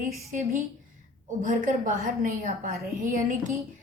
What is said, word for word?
इससे भी उभर कर बाहर नहीं आ पा रहे हैं, यानी कि